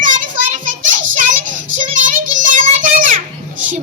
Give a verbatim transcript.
शिवनेरी किल्ल्यावर झाला.